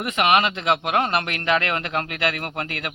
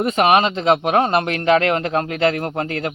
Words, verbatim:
புது சாணத்துக்கு அப்புறம் நம்ம இந்த அடையை வந்து கம்ப்ளீட்டாக ரிமூவ் பண்ணி இதை